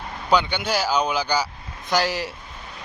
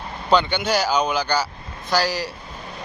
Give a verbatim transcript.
ปั่นกันแท้เอาแล้วก็ใส่